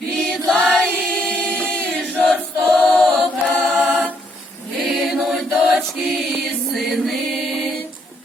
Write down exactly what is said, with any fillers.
Підла і жорстока, гинуть дочки і сини.